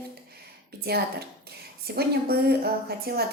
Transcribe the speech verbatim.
педиатр. Сегодня бы хотела